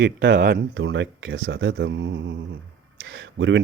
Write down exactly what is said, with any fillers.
ഇട്ടാൻ തുണയ്ക്ക സതതം. ഗുരുവിൻ